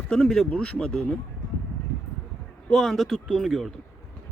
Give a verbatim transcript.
bile buruşmadığını, o anda tuttuğunu gördüm.